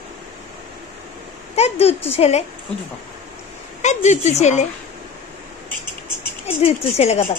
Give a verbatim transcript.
তার দুটো ছেলে, দুটো ছেলে, দুটো ছেলে কথা।